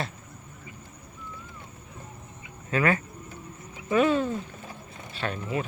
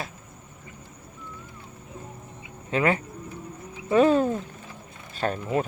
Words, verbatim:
เห็นไหมเออไข่หู